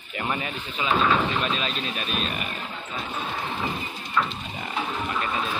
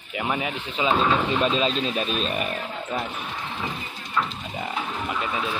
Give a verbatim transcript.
Aman ya, disusul ada pribadi lagi nih dari uh, ada paketnya dari